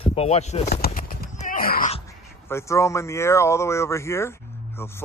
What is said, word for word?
But watch this. If I throw him in the air all the way over here, he'll fall.